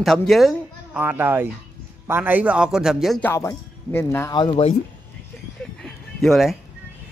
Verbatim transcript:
thầm dướng ọt rồi ban ấy với o con thầm dướng cho ấy nên là oi mà vĩnh vô đấy